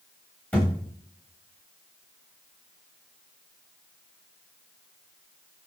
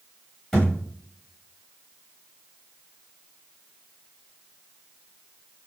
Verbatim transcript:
(no speech)